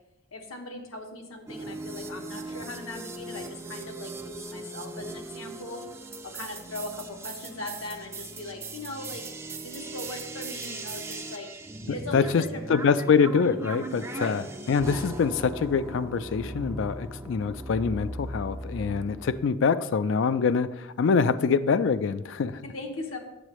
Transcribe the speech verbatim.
if somebody tells me something and I feel like I'm not sure how to navigate it, I just kind of like use myself as an example. I'll kind of throw a couple questions at them and just be like, you know, like, is this what works for me? You know, just like, that's just the best way to do it, right? But uh, man, this has been such a great conversation about ex- you know explaining mental health, and it took me back. So now I'm gonna I'm gonna have to get better again. Thank you so